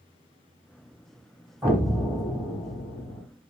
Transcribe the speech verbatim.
(no speech)